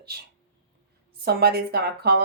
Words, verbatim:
Somebody's gonna call